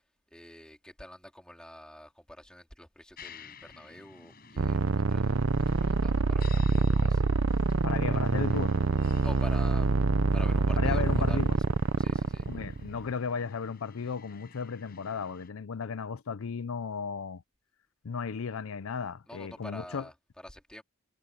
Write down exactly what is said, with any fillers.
Eh, ¿qué tal anda como la comparación entre los precios del Bernabéu y ¿Para qué? ¿Para hacer el tour? No, para, para ver un partido. Para ver un partido. Sí, sí, sí. Hombre, no creo que vayas a ver un partido como mucho de pretemporada, porque ten en cuenta que en agosto aquí no, no hay liga ni hay nada. No, no, eh, no, como para, mucho... para septiembre.